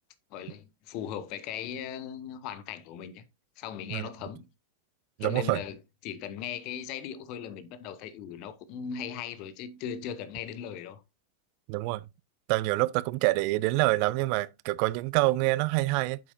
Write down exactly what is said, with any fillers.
gọi là phù hợp với cái uh, hoàn cảnh của mình ấy. Sau mình nghe ừ. nó thấm. Cho Đúng nên rồi. là chỉ cần nghe cái giai điệu thôi là mình bắt đầu thấy ừ nó cũng hay hay rồi, chứ chưa chưa cần nghe đến lời đâu. Đúng rồi. Tao nhiều lúc tao cũng chả để ý đến lời lắm, nhưng mà kiểu có những câu nghe nó hay hay ấy.